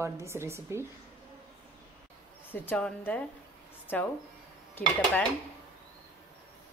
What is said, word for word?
For this recipe, switch on the stove, keep the pan,